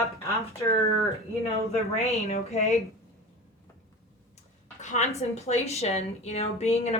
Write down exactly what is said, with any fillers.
after, you know, the rain, okay? Contemplation, you know, being in a